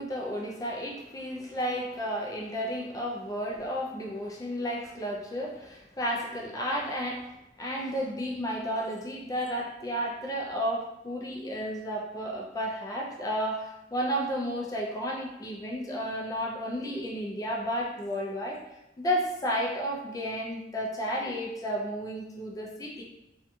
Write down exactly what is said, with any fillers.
the Odisha, it feels like uh, entering a world of devotion like sculpture, classical art, and, and the deep mythology. The Rath Yatra of Puri is uh, per- perhaps uh, one of the most iconic events, uh, not only in India but worldwide. The sight of Gantt, the chariots uh, moving through the city